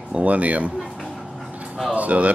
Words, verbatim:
Millennium. So that